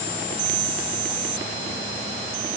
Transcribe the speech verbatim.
(no speech)